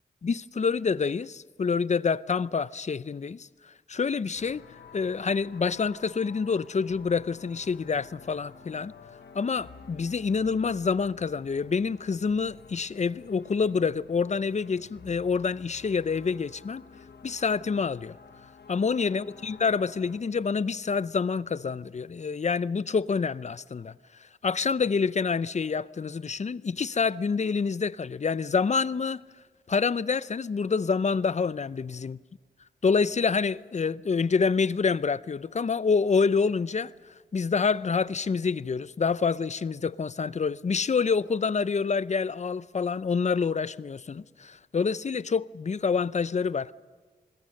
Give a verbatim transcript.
Biz Florida'dayız. Florida'da Tampa şehrindeyiz. Şöyle bir şey, e, hani başlangıçta söylediğin doğru. Çocuğu bırakırsın, işe gidersin falan filan. Ama bize inanılmaz zaman kazanıyor. Ya benim kızımı iş ev, okula bırakıp oradan eve geç, e, oradan işe ya da eve geçmem bir saatimi alıyor. Ama onun yerine o kendi arabasıyla gidince bana bir saat zaman kazandırıyor. E, yani bu çok önemli aslında. Akşam da gelirken aynı şeyi yaptığınızı düşünün. İki saat günde elinizde kalıyor. Yani zaman mı, para mı derseniz burada zaman daha önemli bizim. Dolayısıyla hani e, önceden mecburen bırakıyorduk ama o öyle olunca biz daha rahat işimize gidiyoruz. Daha fazla işimizde konsantre oluyoruz. Bir şey oluyor, okuldan arıyorlar, gel al falan, onlarla uğraşmıyorsunuz. Dolayısıyla çok büyük avantajları var.